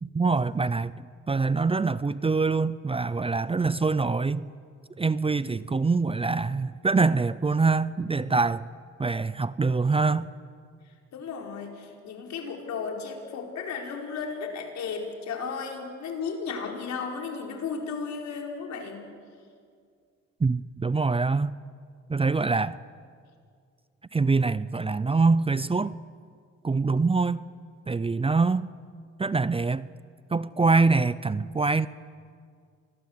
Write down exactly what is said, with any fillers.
Đúng rồi, bài này tôi thấy nó rất là vui tươi luôn và gọi là rất là sôi nổi. em vê thì cũng gọi là rất là đẹp luôn ha, đề tài về học đường ha. Đúng rồi, những cái bộ đồ trang phục rất là lung linh, rất là đẹp. Trời ơi, nó nhí nhọn gì đâu, nó nhìn nó vui tươi ghê luôn các bạn. Ừ, đúng rồi á, tôi thấy gọi là em vê này gọi là nó gây sốt cũng đúng thôi, tại vì nó rất là đẹp, góc quay nè, cảnh quay